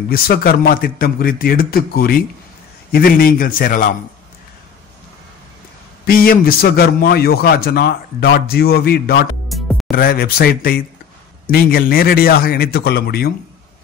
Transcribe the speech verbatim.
விஸ்வகர்மா திட்டம் குறித்து எடுத்து கூறி இதில் நீங்கள் சேரலாம். B M Vishwakarma யோகாஜனா dot gov dot என்ற வெப்சைட்டை நீங்கள் நேரடியாக இணைத்துக் கொள்ள முடியும்.